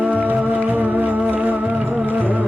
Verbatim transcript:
(no speech)